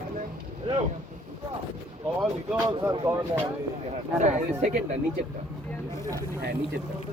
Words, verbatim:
সেকেন্ডটা নিচেরটা, হ্যাঁ নিচেরটা।